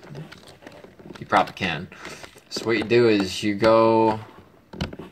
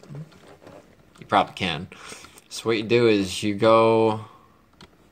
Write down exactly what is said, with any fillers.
You probably can. So what you do is you go